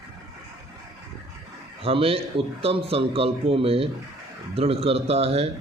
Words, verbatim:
हमें उत्तम संकल्पों में दृढ़ करता है